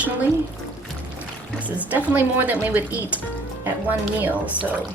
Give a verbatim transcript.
This is definitely more than we would eat at one meal, so